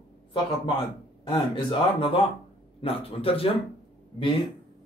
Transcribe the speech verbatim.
فقط بعد ام از ار نضع نوت ونترجم ب